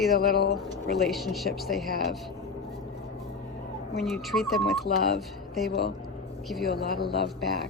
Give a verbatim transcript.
See the little relationships they have. When you treat them with love, they will give you a lot of love back.